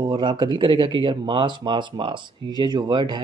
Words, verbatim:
और आपका दिल करेगा कि यार मास मास मास ये जो वर्ड है